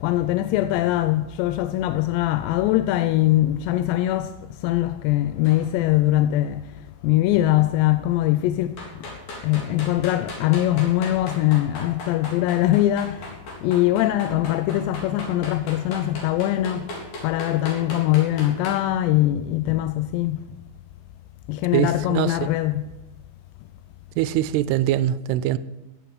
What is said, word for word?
cuando tenés cierta edad. Yo ya soy una persona adulta y ya mis amigos son los que me hice durante mi vida, o sea, es como difícil eh, encontrar amigos nuevos en, a esta altura de la vida. Y bueno, compartir esas cosas con otras personas está bueno, para ver también cómo viven acá y, y temas así. Y generar sí, como no, una sí. red. Sí, sí, sí, te entiendo, te entiendo.